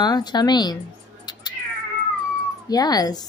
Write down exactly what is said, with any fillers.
Uh, Chamin. Yes.